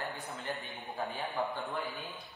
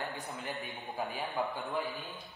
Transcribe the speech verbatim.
Kalian bisa melihat di buku kalian bab kedua ini